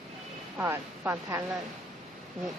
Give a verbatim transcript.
啊、呃、访谈了你